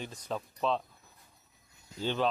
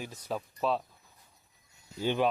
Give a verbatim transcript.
Slappa.